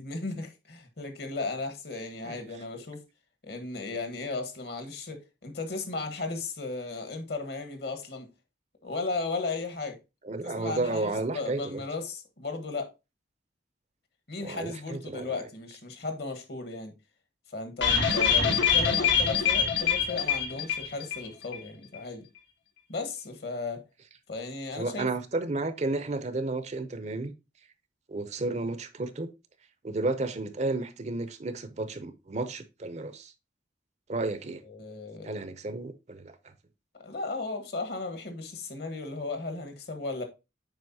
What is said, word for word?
منك. لكن لا، انا احسن يعني عادي، انا بشوف ان يعني ايه، اصل معلش، انت تسمع عن حارس آه، انتر ميامي ده اصلا؟ ولا ولا اي حاجه. لا تسمع هو عن ده هو حارس على الله ب- حكايته برضه. بالميراس برضه؟ لا. مين هو على الله حارس بورتو حكايته بأمانة دلوقتي؟ يعني. مش مش حد مشهور يعني. فانت انت لو بتتكلم على الثلاث فرق، الثلاث فرق ما عندهمش الحارس القوي يعني، فعادي. بس ف فيعني انا خلاص أنا شايف. هفترض معاك إن إحنا تعادلنا ماتش إنتر ميامي وخسرنا ماتش بورتو، ودلوقتي عشان نتأهل محتاجين نكس- نكسب ماتش ماتش بالميراس. رأيك إيه؟ هل آه، هنكسبه ولا لأ؟ لا، هو بصراحة أنا ما بحبش السيناريو اللي هو هل هنكسب ولا لأ.